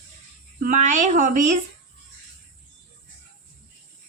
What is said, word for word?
My hobbies.